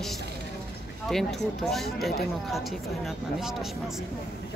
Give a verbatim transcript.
Den Tod durch der Demokratie verhindert man nicht durch Masken.